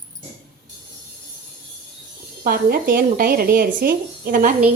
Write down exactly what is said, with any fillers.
பாருங்கள், தேன் மிட்டாய் ரெடி ஆயிடுச்சு. இதை மாதிரி நீங்கள்